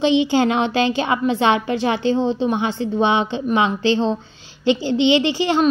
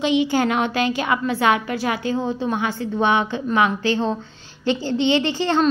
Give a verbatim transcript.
का ये कहना होता है कि आप मज़ार पर जाते हो तो वहाँ से दुआ मांगते हो। लेकिन ये देखिए हम